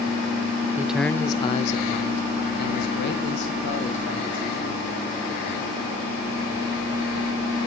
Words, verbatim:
He turned his eyes upon it, and was greatly surprised by its beauty.